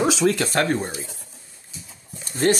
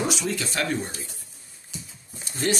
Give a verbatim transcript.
First week of February. This